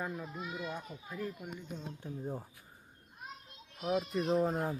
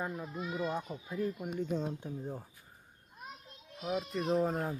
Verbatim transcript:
ડુંગરો આખો ફરી પણ લીધો. આમ તમે જો ફરતી જોવાના